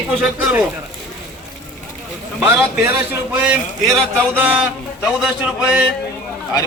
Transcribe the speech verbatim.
बारा तेराशे रुपये, तेरा चौदा, चौदाशे रुपये. अरे